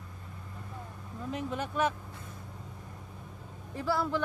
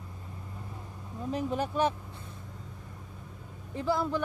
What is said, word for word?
Maraming bulaklak. Iba ang bulaklak.